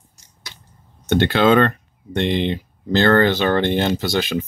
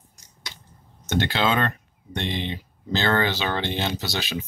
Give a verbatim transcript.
The decoder, the mirror is already in position